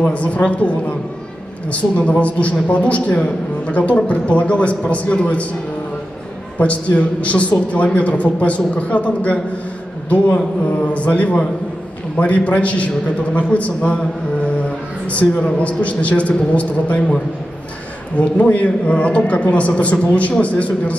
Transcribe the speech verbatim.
Зафрахтовано судно на воздушной подушке, на котором предполагалось проследовать почти шестьсот километров от поселка Хатанга до залива Марии Пранчищевой, который находится на северо-восточной части полуострова Таймыр. Вот. Ну и о том, как у нас это все получилось, я сегодня расскажу.